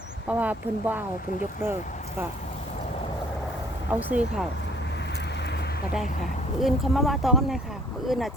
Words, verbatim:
เพราะว่าเพิ่นบ่เอาเพิ่นยกเลิกก็เอาซื้อเขาก็ได้ค่ะมื้ออื่นค่อยมาว่าต่อกันเลยค่ะมื้ออื่นน่ะ